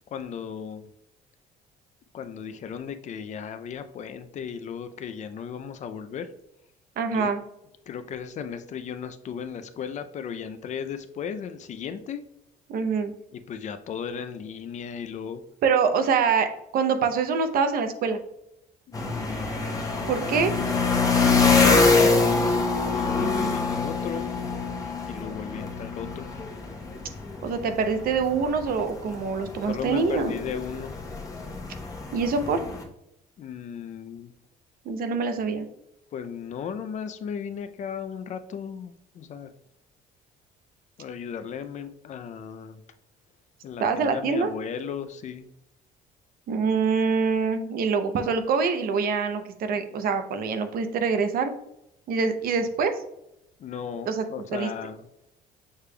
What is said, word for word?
Cuando, cuando dijeron de que ya había puente y luego que ya no íbamos a volver, yo Ajá. creo que ese semestre yo no estuve en la escuela, pero ya entré después, el siguiente, Ujú. y pues ya todo era en línea y luego, Pero, o sea, cuando pasó eso no estabas en la escuela. ¿Por qué? pues luego vino otro y luego volví a entrar otro. O sea, ¿te perdiste de unos o como los Solo tomaste en me línea? perdí de uno. ¿Y eso por? Mm, O sea, no me la sabía. pues no, nomás me vine acá un rato, o sea, a ayudarle a, mi- a- en la ¿Estabas en tienda la a mi tienda? abuelo, sí. Mm, y luego pasó el COVID y luego ya no quisiste, re- o sea, cuando ya no pudiste regresar. ¿Y, des- y después? O No, sea, o saliste. sea,